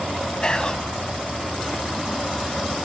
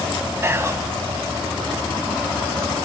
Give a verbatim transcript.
Now